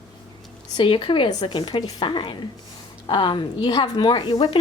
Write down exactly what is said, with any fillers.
So your career is looking pretty fine. Um, you have more, you're whipping